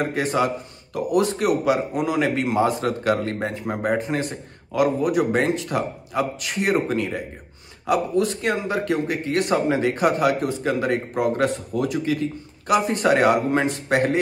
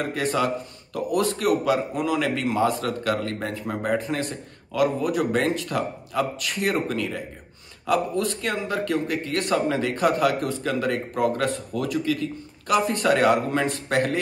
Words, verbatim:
के साथ, तो उसके ऊपर उन्होंने भी माजरत कर ली बेंच में बैठने से, और वो जो बेंच था अब छह रुकनी रह गया। अब उसके अंदर क्योंकि केस आपने देखा था कि उसके अंदर एक प्रोग्रेस हो चुकी थी, काफी सारे आर्गुमेंट्स पहले